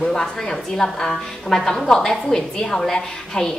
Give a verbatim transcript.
會話生油脂粒啊，同埋感覺咧敷完之後咧係